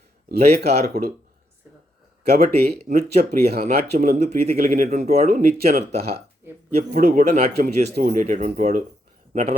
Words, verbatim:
లయకారకుడు కాబట్టి నృత్యప్రియ, నాట్యమునందు ప్రీతి కలిగినటువంటి వాడు. నిత్యనర్త, ఎప్పుడు కూడా నాట్యము చేస్తూ ఉండేటటువంటి వాడు. నటన